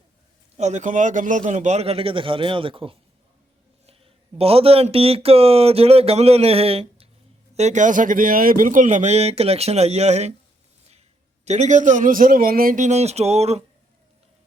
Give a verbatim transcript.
ਆ ਦੇਖੋ ਮੈਂ ਗਮਲਾ ਤੁਹਾਨੂੰ ਬਾਹਰ ਕੱਢ ਕੇ ਦਿਖਾ ਰਿਹਾ। ਦੇਖੋ ਬਹੁਤ ਐਂਟੀਕ ਜਿਹੜੇ ਗਮਲੇ ਨੇ ਇਹ ਇਹ ਕਹਿ ਸਕਦੇ ਹਾਂ ਇਹ ਬਿਲਕੁਲ ਨਵੇਂ ਕਲੈਕਸ਼ਨ ਆਈ ਆ ਇਹ, ਜਿਹੜੀ ਕਿ ਤੁਹਾਨੂੰ ਸਿਰਫ ਵਨ ਨਾਈਨਟੀ ਨਾਈਨ ਸਟੋਰ